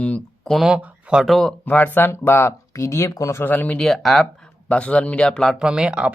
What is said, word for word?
কোনো photo version বা PDF কোনো সোশ্যাল মিডিয়া অ্যাপ বা সোশ্যাল মিডিয়া প্ল্যাটফর্মে